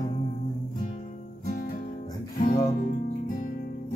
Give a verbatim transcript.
and trouble